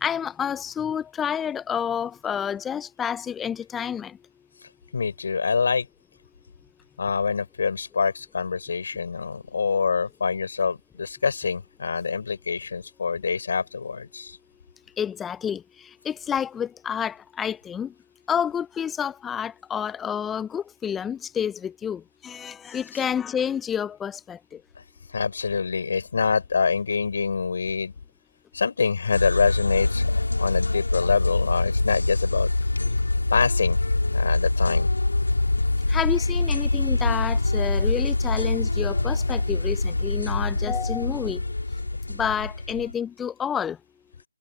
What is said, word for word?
I am uh, so tired of uh, just passive entertainment. Me too. I like uh, when a film sparks conversation uh, or find yourself discussing uh, the implications for days afterwards. Exactly. It's like with art, I think. A good piece of art or a good film stays with you. It can change your perspective. Absolutely. It's not uh, engaging with something that resonates on a deeper level. Uh, it's not just about passing uh, the time. Have you seen anything that's uh, really challenged your perspective recently, not just in movie, but anything to all?